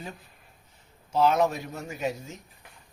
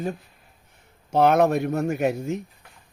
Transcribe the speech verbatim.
പാള വരുമെന്ന് കരുതി